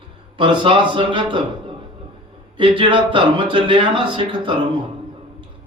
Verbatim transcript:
ਪਰ ਸਾਧ ਸੰਗਤ ਇਹ ਜਿਹੜਾ ਧਰਮ ਚੱਲਿਆ ਨਾ ਸਿੱਖ ਧਰਮ